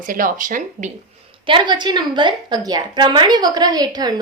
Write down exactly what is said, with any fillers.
એટલે option B. ત્યાર પછી નંબર અગિયાર, પ્રમાણી વક્ર હેઠળનું